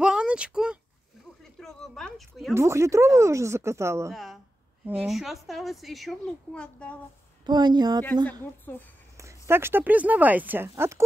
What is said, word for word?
Баночку? Двухлитровую баночку. Я Двухлитровую уже заказала? Да. О. Еще осталось, еще внуку отдала. Понятно. пять огурцов. Так что признавайся, откуда?